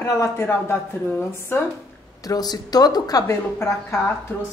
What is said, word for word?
para a lateral da trança, trouxe todo o cabelo para cá, trouxe